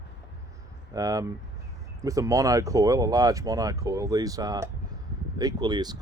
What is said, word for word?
Um, with a monocoil, a large monocoil, these are equally as